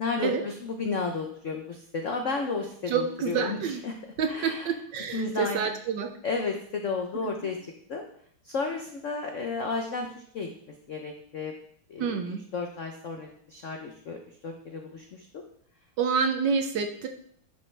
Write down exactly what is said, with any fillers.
Nerede Evet. oturuyorsun? Bu binada oturuyorum, bu sitede. A, ben de o sitede Çok güzel. oturuyorum. İkimiz de aynı Tesadüfe bak. Evet, sitede olduğu ortaya çıktı. Sonrasında, eee, acilen Türkiye'ye gitmesi gerekti. Eee, Hımm. üç dört ay sonra dışarıda üç dört üç dört kere buluşmuştuk. O an ne hissettin?